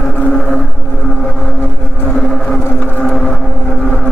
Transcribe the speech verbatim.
(no speech)